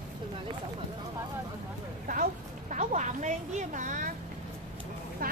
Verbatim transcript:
除埋你手襪啦。打開，打打橫靚啲啊嘛〜